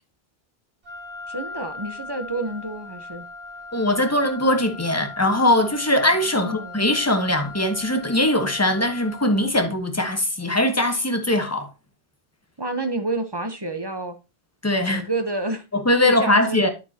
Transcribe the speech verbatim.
真的？你是在多伦多还是？我在多伦多这边，然后就是安省和哦，魁省两边其实也有山，但是会明显不如加西，还是加西的最好。哇，那你为了滑雪要对，整个的我会为了度假村。滑雪